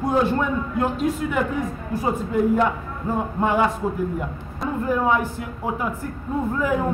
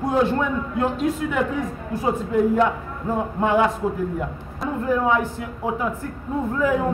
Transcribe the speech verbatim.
pour rejoindre une issue de crise pour sortir pays dans maras côté là. Nous voulons un haïtien authentique, nous voulons